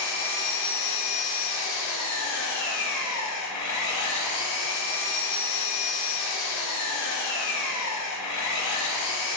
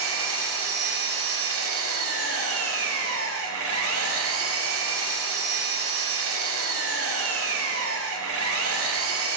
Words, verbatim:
(no speech)